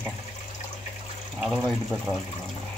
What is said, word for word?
அதோட இது பெட்டராக வச்சுருக்காங்க.